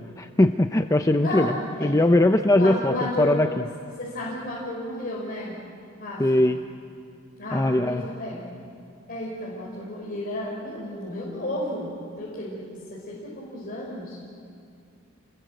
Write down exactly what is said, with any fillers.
Eu achei ele muito legal. Ele é o melhor personagem da Ahsoka, fora o Anakin. você sabe que o ator morreu, né? Rafa. Sei. Ah, Ai, pois ai. é. É, então, o ator morreu. E ele era, morreu novo. Tem o quê? Sessenta e poucos anos.